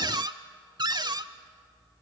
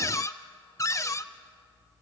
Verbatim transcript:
(no speech)